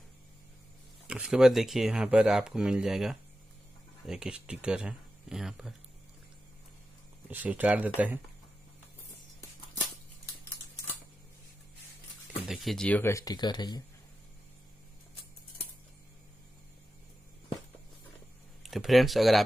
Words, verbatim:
उसके बाद देखिए यहाँ पर आपको मिल जाएगा एक स्टिकर है, यहाँ पर इसे उतार देता है। देखिए जियो का स्टिकर है ये। तो फ्रेंड्स अगर आप